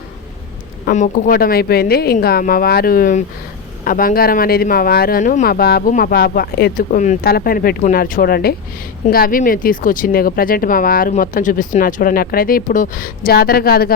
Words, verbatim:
మొక్కుకోవటం అయిపోయింది. ఇంకా మా వారు ఆ బంగారం అనేది మా వారును మా బాబు మా పాప ఎత్తు తలపైన పెట్టుకున్నారు చూడండి. ఇంకా అవి మేము తీసుకొచ్చింది. ప్రజెంట్ మా వారు మొత్తం చూపిస్తున్నారు చూడండి. అక్కడైతే ఇప్పుడు జాతర కాదు